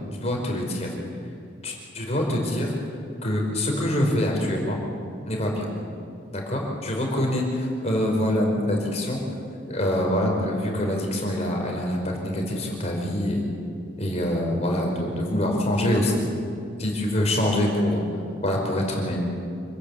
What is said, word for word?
tu dois te le dire. Tu, tu dois te dire que ce que je fais actuellement n'est pas bien. D'accord? Tu reconnais euh, voilà, l'addiction, euh, voilà, vu que l'addiction elle a, elle a un impact négatif sur ta vie et, et, euh, voilà, de, de vouloir changer aussi. Si tu veux changer pour, voilà, pour être meilleur.